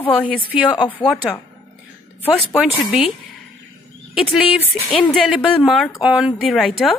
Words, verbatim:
over his fear of water. First point should be, it leaves indelible mark on the writer.